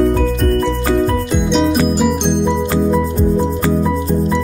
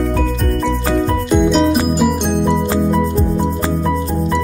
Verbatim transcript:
(no speech)